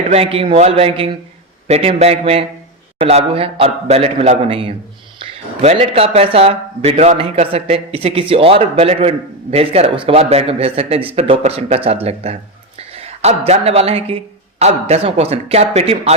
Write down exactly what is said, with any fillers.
Net banking, mobile banking Paytm bank में लागू है और वैलेट में लागू नहीं है। वैलेट का पैसा विड्रॉ नहीं कर सकते, इसे किसी और वैलेट में भेजकर उसके बाद बैंक में भेज सकते हैं, जिस पर दो परसेंट का चार्ज लगता है। अब जानने वाले हैं कि अब दसवां क्वेश्चन, क्या पेटीएम